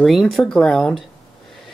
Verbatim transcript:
green for ground,